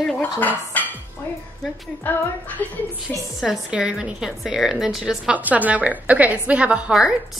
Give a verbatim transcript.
You're watching this. Where? Right there. Oh, I didn't see. She's so scary when you can't see her and then she just pops out of nowhere. Okay, so we have a heart,